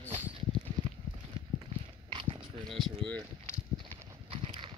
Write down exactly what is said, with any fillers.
It's very nice over there.